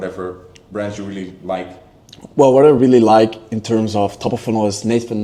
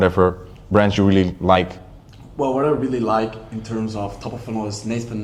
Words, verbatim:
whatever brands you really like? Well, what I really like in terms of top of funnel is Nathan